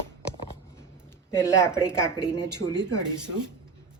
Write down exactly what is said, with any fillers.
પહેલાં આપણે કાકડીને છોલી કાઢીશું.